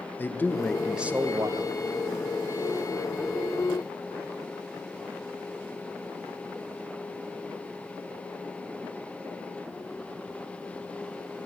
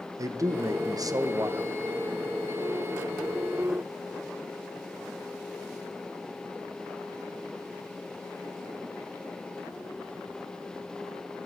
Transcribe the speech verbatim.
They do make me so wild.